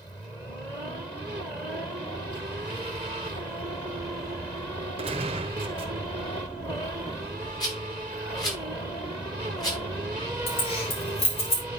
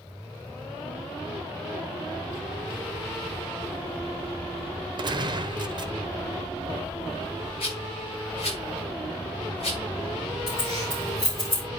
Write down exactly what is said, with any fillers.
(no speech)